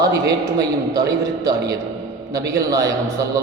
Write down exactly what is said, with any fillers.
ஆதி வேற்றுமையும் தலைவிரித்து ஆடியது. நபிகள் நாயகம் ஸல்லல்லாஹு